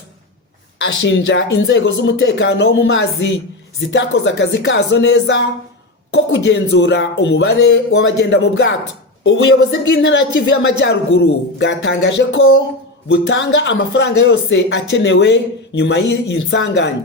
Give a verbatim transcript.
ashinja inzego z'umutekano wo mu mazi zitakoze akazi kazo neza ko kugenzura umubare w'abagenda mu bwato. Ubuyobozi bw'intara ya Kivu y'Amajyaruguru bwatangaje ko butanga amafaranga yose akenewe nyuma y'insanganya.